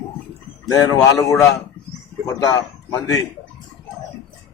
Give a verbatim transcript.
నేను వాళ్ళు కూడా కొంతమంది